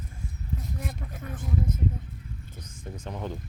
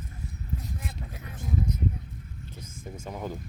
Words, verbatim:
Z tego samochodu.